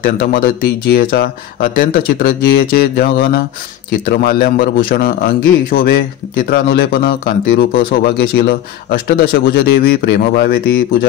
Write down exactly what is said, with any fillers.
अत्यंत मदती जियेचा अत्यंत चित्र जियेचे जगन चित्रमाल्यांबर भूषण अंगी शोभे चित्रानुलेपन कांतिरूप सौभाग्यशील अष्टदश भुज देवी प्रेमभावेती पूजा